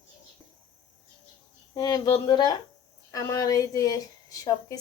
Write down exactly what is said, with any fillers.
হ্যাঁ বন্ধুরা, আমার এই যে সব কিছু